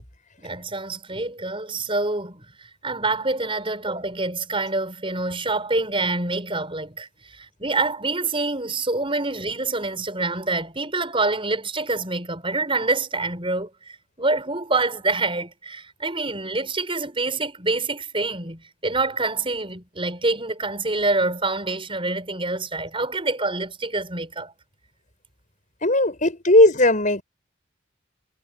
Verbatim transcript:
That sounds great, girl. So I'm back with another topic. It's kind of, you know, shopping and makeup. Like we I've been seeing so many reels on Instagram that people are calling lipstick as makeup. I don't understand, bro. What who calls that? I mean, lipstick is a basic basic thing. We're not conceived like taking the concealer or foundation or anything else, right? How can they call lipstick as makeup? I mean, it is a make.